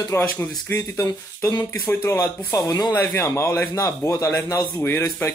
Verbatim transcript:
trollagem com os inscritos. Então, todo mundo que foi trollado, por favor, não levem a mal, leve na boa, tá? Leve na zoeira. Eu espero